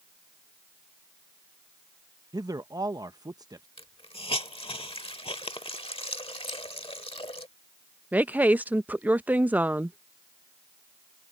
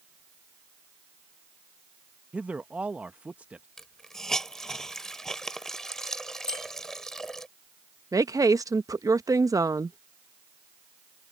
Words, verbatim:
Hither all our footsteps. Make haste and put your things on.